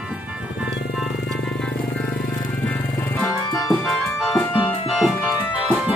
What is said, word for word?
(no speech)